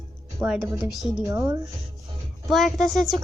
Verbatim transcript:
Bu arada burada bir şey diyor. Bu arkadaşlar çok